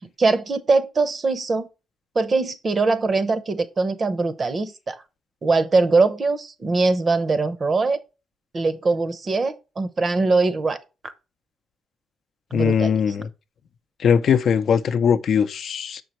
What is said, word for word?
¿Qué arquitecto suizo fue el que inspiró la corriente arquitectónica brutalista? ¿Walter Gropius, Mies van der Rohe, Le Corbusier o Frank Lloyd Wright? Brutalista. Mm, creo que fue Walter Gropius.